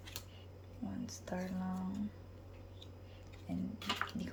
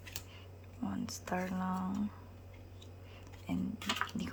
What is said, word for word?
One star lang. And hindi